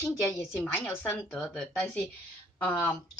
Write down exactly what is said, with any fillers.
听起来也是蛮有深度的，但是啊、呃，